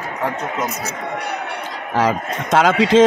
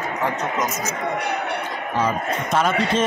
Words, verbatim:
কার্যক্রম থাকে। আর তারাপীঠে